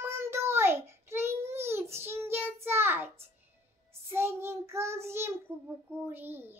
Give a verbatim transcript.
amândoi răniți și înghețați, să ne încălzim cu bucurie.